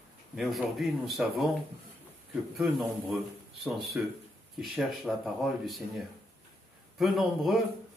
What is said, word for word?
Mais aujourd'hui, nous savons que peu nombreux sont ceux qui cherchent la parole du Seigneur. Peu nombreux